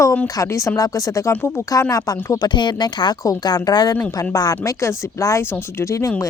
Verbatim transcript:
ข่าวดีสำหรับเกษตรกรผู้ปลูกข้าวนาปังทั่วประเทศนะคะโครงการไร่ละ หนึ่งพัน บาทไม่เกินสิบไร่สูงสุดอยู่ที่ หนึ่งหมื่น